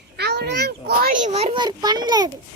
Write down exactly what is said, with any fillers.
அவர்தான் கோழி வறுவல் பண்ணல.